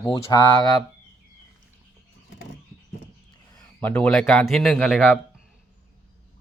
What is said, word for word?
บูชาครับมาดูรายการที่หนึ่งกันเลยครับ